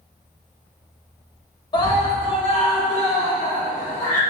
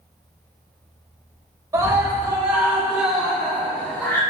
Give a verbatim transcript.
(no speech)